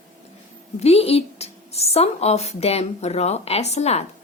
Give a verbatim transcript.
We eat some of them raw as salad.